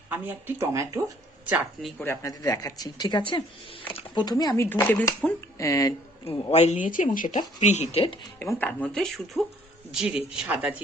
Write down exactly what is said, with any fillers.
আমি একটি টমেটোর চাটনি করে আপনাদের দেখাচ্ছি, ঠিক আছে। প্রথমে আমি দু টেবিল স্পুন অয়েল নিয়েছি এবং সেটা প্রিহিটেড, এবং তার মধ্যে শুধু জিরে, সাদা জিরে